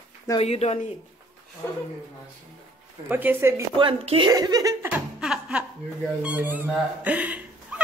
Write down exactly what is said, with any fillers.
No, you don't eat. Okay, say be one. You guys will not.